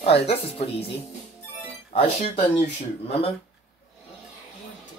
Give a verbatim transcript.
Alright, this is pretty easy. I shoot, then you shoot, remember?